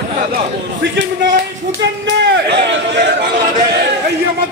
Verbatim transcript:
সিকিম নয় ভুটান নয়।